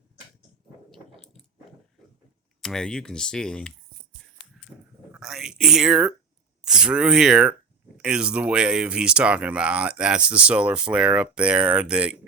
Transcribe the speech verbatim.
Well, you can see right here, through here, is the wave he's talking about. That's the solar flare up there that